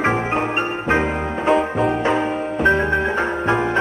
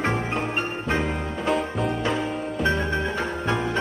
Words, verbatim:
(no speech)